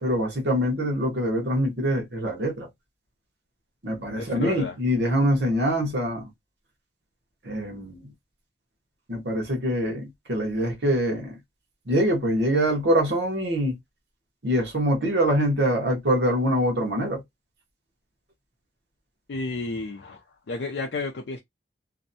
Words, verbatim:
pero básicamente lo que debe transmitir es, es la letra, me parece a mí, y deja una enseñanza. Eh, me parece que, que la idea es que llegue, pues llegue al corazón y, y eso motive a la gente a, a actuar de alguna u otra manera. Y ya que, ya que veo que